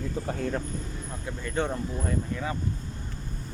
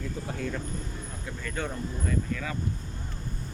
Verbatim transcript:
Dito kahirap mga kabahedor, ang buhay mahirap.